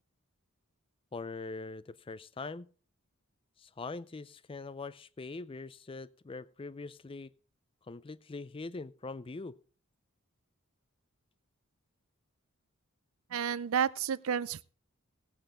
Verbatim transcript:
For the first time, scientists can watch behaviors that were previously completely hidden from view. And that's the